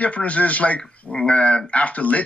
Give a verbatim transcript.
difference is like uh, after lit